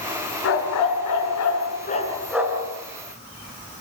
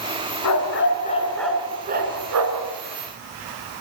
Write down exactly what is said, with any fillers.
(no speech)